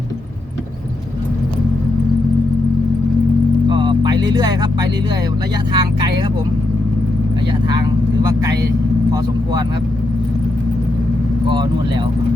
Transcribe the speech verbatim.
ก็ไปเรื่อยๆครับไปเรื่อยๆระยะทางไกลครับผมระยะทางถือว่าไกลพอสมควรครับก็นู่นแล้ว